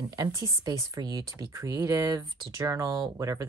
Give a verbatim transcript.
an empty space for you to be creative, to journal, whatever